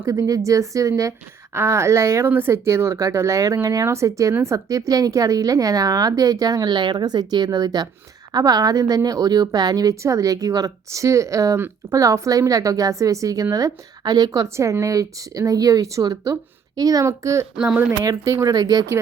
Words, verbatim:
നമുക്കിതിൻ്റെ ജസ്റ്റ് ഇതിൻ്റെ ആ ലെയർ ഒന്ന് സെറ്റ് ചെയ്ത് കൊടുക്കാം കേട്ടോ. ലെയർ എങ്ങനെയാണോ സെറ്റ് ചെയ്യുന്നത് സത്യത്തിൽ എനിക്കറിയില്ല, ഞാൻ ആദ്യമായിട്ടാണ് നിങ്ങൾ ലെയറൊക്കെ സെറ്റ് ചെയ്യുന്നത് കേട്ടോ. അപ്പോൾ ആദ്യം തന്നെ ഒരു പാൻ വെച്ചു, അതിലേക്ക് കുറച്ച് ഇപ്പോൾ ലോ ഫ്ലെയിമിലാട്ടോ ഗ്യാസ് വെച്ചിരിക്കുന്നത്, അതിലേക്ക് കുറച്ച് എണ്ണ ഒഴിച്ച് നെയ്യ് ഒഴിച്ചു കൊടുത്തു. ഇനി നമുക്ക് നമ്മൾ നേരത്തെ ഇവിടെ റെഡിയാക്കി